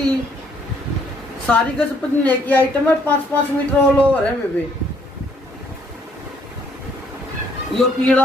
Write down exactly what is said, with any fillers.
सारी गज पहनने की आइटम है, पांच पांच मीटर ऑल ओवर है बेबी। यो पीड़ा